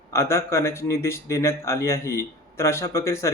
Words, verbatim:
अदा करण्याचे निर्देश देण्यात आले आहे. तर अशा प्रकारे